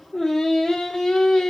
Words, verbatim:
Mm-hmm.